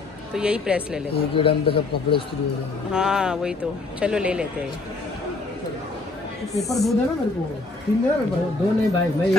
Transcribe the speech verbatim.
तो यही प्रेस ले लेते हैं। एक ही टाइम पे सब कपड़े इस्त्री हो जाएंगे। हाँ वही तो, चलो ले लेते हैं। पेपर दो देना मेरे को, तीन देना पेपर? दो नहीं भाई, मैं